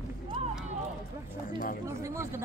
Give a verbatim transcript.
Nie można